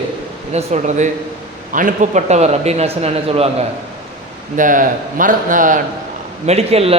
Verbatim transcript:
என்ன சொல்கிறது, அனுப்பப்பட்டவர் அப்படின்னு என்ன சொல்லுவாங்க, இந்த மர மெடிக்கலில்